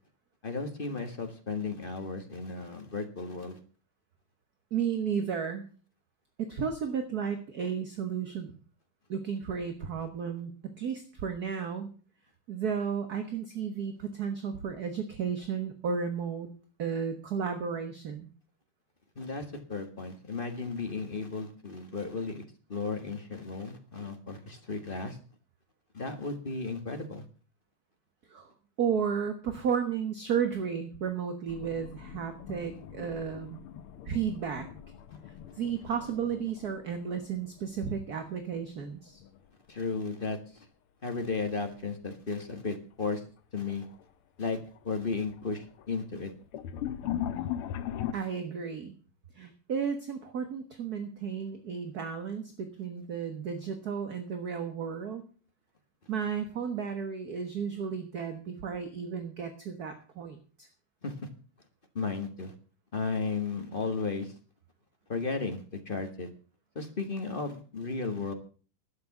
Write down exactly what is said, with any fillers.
I don't see myself spending hours in a virtual world. Me neither. It feels a bit like a solution looking for a problem, at least for now, though I can see the potential for education or remote uh, collaboration. That's a fair point. Imagine being able to virtually explore ancient Rome uh, for history class. That would be incredible. Or performing surgery remotely with haptic um feedback. The possibilities are endless in specific applications. True, that's everyday adaptations that feels a bit forced to me, like we're being pushed into it. I agree. It's important to maintain a balance between the digital and the real world. My phone battery is usually dead before I even get to that point. Mine too. I'm always forgetting to charge it. So speaking of real world,